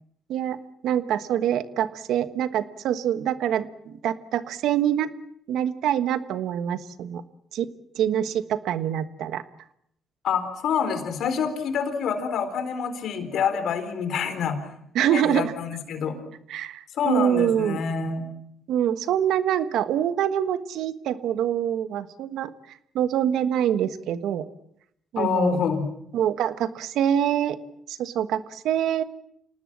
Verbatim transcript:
いや、なんかそれ、学生、なんかそうそう、だから、だ、学生にな、なりたいなと思います。その、じ、地主とかになったら。あ、そうなんですね。最初聞いたときは、ただお金持ちであればいいみたいなイメージだったんですけど、そうなんですうん。ね。うん、そんななんか大金持ちってほどはそんな望んでないんですけど、あおの、ー、もうが学生、そうそう、学生